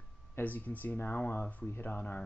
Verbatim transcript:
as you can see now, uh, if we hit on our